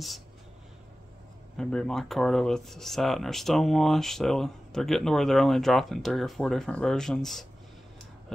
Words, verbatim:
Maybe micarta with satin or stonewash. They'll they're getting to where they're only dropping three or four different versions.